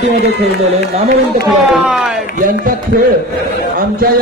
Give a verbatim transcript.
मध्ये खेळलेले नामवंत खेळाडू यांचा खेळ आमच्या